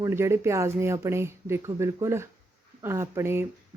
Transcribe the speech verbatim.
ਹੁਣ ਜਿਹੜੇ ਪਿਆਜ਼ ਨੇ ਆਪਣੇ ਦੇਖੋ ਬਿਲਕੁਲ ਆਪਣੇ